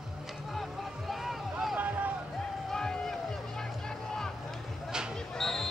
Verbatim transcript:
Давай!